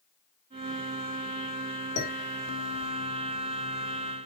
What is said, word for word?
(no speech)